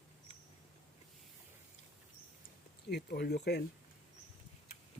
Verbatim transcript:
Eat all you can.